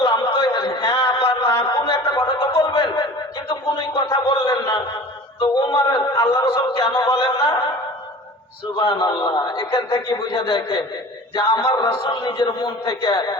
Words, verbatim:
হ্যাঁ বা না কোন একটা কথা তো বলবেন, কিন্তু কোনই কথা বললেন না। তো ওমর আল্লাহ রাসূল কেন বলেন না? সুবহানাল্লাহ। এখান থেকে বুঝা দেখে যে আমার রাসূল নিজের মন থেকে